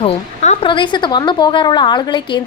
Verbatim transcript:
ആ പ്രദേശത്ത് വന്നു പോകാനുള്ള ആളുകളെ കേന്ദ്രീകരിച്ച്